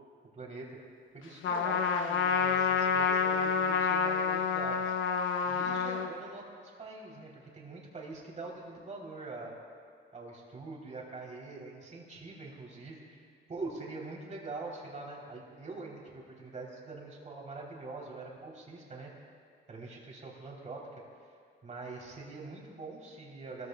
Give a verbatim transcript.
o planeta. Por isso que eu acho que isso é bom no nosso país, né? Porque tem muito país que dá o devido valor a, ao estudo e à carreira, incentiva, inclusive. Pô, seria muito legal se lá, né? a- Eu ainda tive a oportunidade de estudar numa escola maravilhosa, eu era bolsista, né? Era uma instituição filantrópica, mas seria muito bom se a galera